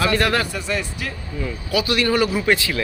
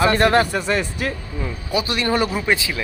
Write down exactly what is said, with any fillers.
আমি দাদা এসেছি। কতদিন হলো গ্রুপে ছিলেন?